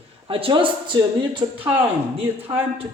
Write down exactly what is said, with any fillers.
I just need time, need time to